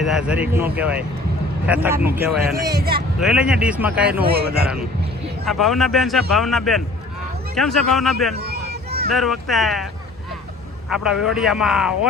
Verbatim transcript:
જરીક નો કહેવાય, ખેતક નું કહેવાય. અને જોઈ લેજે ડીશમાં કાંઈ ન હોય વધારાનું. આ ભાવના બેન છે. ભાવના બેન કેમ છે? ભાવના બેન દર વખતે આપણા વેડિયામાં